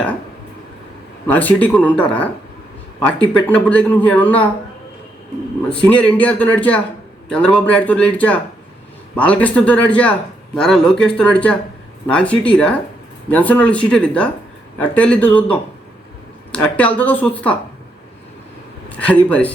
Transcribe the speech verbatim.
నాకు సీట్ ఇకుండా ఉంటారా? పార్టీ పెట్టినప్పుడు దగ్గర నుంచి నేనున్నా. సీనియర్ ఎన్టీఆర్తో నడిచా, చంద్రబాబు నాయుడుతో నడిచా, బాలకృష్ణతో నడిచా, నారా లోకేష్తో నడిచా. నాకు సీట్ ఇరా? జనసేన వాళ్ళకి సీట్ వెళ్ళిద్దా? అట్టే వెళ్ళిద్దో చూద్దాం, అట్టే వెళ్తుందో చూస్తా. అది పరిస్థితి.